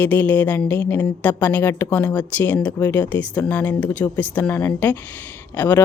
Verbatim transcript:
ఏదీ లేదండి. నేను ఇంత పని కట్టుకొని వచ్చి ఎందుకు వీడియో తీస్తున్నాను, ఎందుకు చూపిస్తున్నానంటే ఎవరో